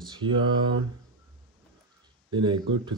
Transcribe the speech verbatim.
Here, then I go to